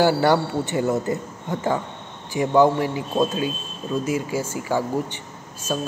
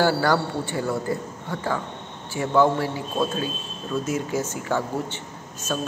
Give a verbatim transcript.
નામ પૂછેલો તે હતા, જે બાઉમેનની કોથળી, રુધિર કેશિકા ગુચ્છ, સંગ્રહ